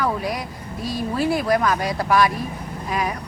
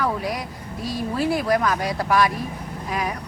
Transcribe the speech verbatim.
ကိုလည်းဒီမွေးနေ့ပွဲမှာပဲတပါးဒီအဲ